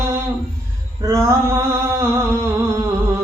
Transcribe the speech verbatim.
Rama